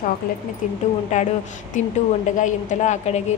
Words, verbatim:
చాక్లెట్ని తింటూ ఉంటాడు. తింటూ ఉండగా ఇంతలో అక్కడికి